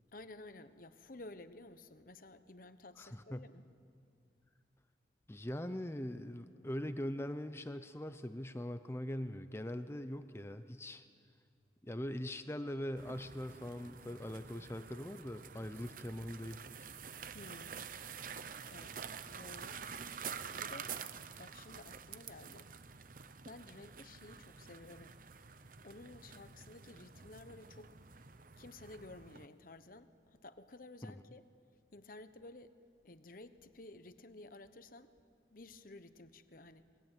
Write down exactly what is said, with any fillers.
Aynen aynen. Ya full öyle biliyor musun? Mesela İbrahim Tatlıses öyle mi? Yani öyle göndermeli bir şarkısı varsa bile şu an aklıma gelmiyor. Genelde yok ya hiç. Ya böyle ilişkilerle ve aşklar falan böyle alakalı şarkıları var da ayrılık temalı değil. Hmm, evet. Doğru. Bir de bak şimdi aklıma geldi. Ben rapte şeyi çok seviyorum. Onun şarkısındaki ritimler böyle çok kimsede görmeyeceğin tarzdan. Hatta o kadar Hı. özel ki internette böyle e, Drake tipi ritim diye aratırsan bir sürü ritim çıkıyor. Hani